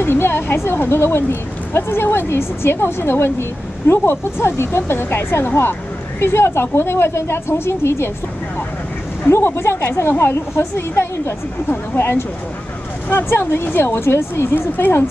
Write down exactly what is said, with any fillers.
里面还是有很多的问题，而这些问题是结构性的问题，如果不彻底根本的改善的话，必须要找国内外专家重新体检。好，如果不这样改善的话，核四一旦运转是不可能会安全的。那这样的意见，我觉得是已经是非常。